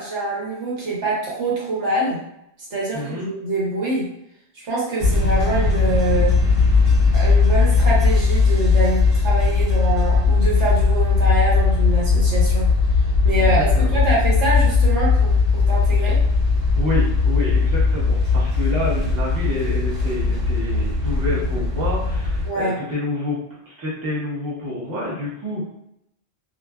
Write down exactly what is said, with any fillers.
J'ai un niveau qui est pas trop, trop mal, c'est-à-dire que je Mmh mh. me débrouille. Je pense que c'est vraiment une, heu, une bonne stratégie de d'aller travailler dans ou de faire du volontariat dans une association. Mais, heu, est-ce que D'accord. toi tu as fait ça justement pour pour t'intégrer? Oui, oui, exactement. Parce que là, la ville, elle elle était était ouverte pour moi, heu, Ouais. tout est nouveau c'était nouveau pour moi, du coup